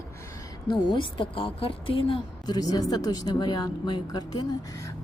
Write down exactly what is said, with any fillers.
Ну, ось така картина. Друзі, остаточний варіант моєї картини